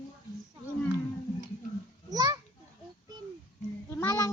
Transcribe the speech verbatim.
lima. Lah, Upin. Lima lang.